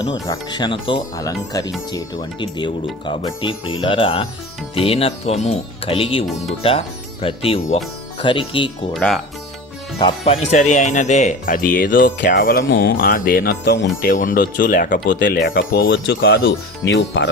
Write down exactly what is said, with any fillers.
రక్షణతో అలంకరించేటువంటి దేవుడు. కాబట్టి ప్రియులారా, దీనత్వము కలిగి ఉండుట ప్రతి ఒక్కరికి కూడా తప్పనిసరి అయినదే. అది ఏదో కేవలము ఆ దీనత్వం ఉంటే ఉండొచ్చు, లేకపోతే లేకపోవచ్చు కాదు. నీవు పర